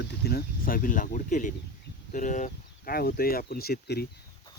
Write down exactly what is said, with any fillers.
पद्धतीनं सोयाबीन लागवड केलेली. तर काय होतं आहे, आपण शेतकरी